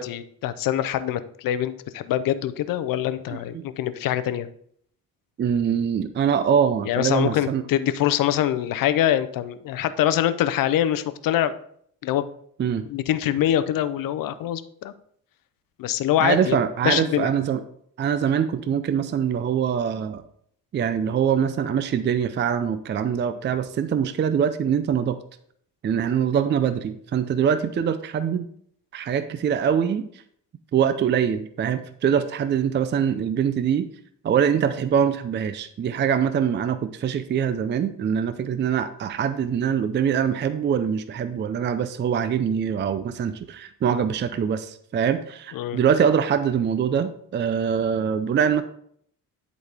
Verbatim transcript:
أنت هتستنى لحد ما تلاقي بنت بتحبها بجد وكده ولا أنت ممكن يبقى في حاجة تانية؟ أمم، انا اه يعني مثلا غالبا ممكن هستنى. تدي فرصة مثلا لحاجة أنت يعني حتى مثلا أنت حاليا مش مقتنع اللي هو امم ميتين في المية وكده واللي هو خلاص بتاع بس اللي هو عادي عارف يعني ماشي عارف الدنيا. انا زم... انا زمان كنت ممكن مثلا اللي هو يعني اللي هو مثلا امشي الدنيا فعلا والكلام ده وبتاع، بس انت المشكله دلوقتي ان انت نضجت، ان احنا نضجنا بدري، فانت دلوقتي بتقدر تحدد حاجات كتيره قوي في وقت قليل، فاهم؟ بتقدر تحدد انت مثلا البنت دي اولا انت بتحبها ولا ما بتحبهاش. دي حاجه عامه انا كنت فاشل فيها زمان، ان انا فكره ان انا احدد ان انا اللي قدامي انا بحبه ولا مش بحبه، ولا انا بس هو عاجبني او مثلا معجب بشكله بس، فاهم؟ مم. دلوقتي اقدر احدد الموضوع ده آه بناء